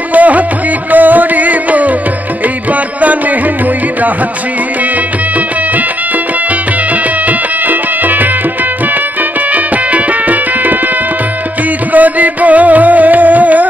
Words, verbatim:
কি করিব এই বার্তা নেই মুই রাখছি কি করিব